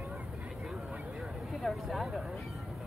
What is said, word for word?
You can know shadows.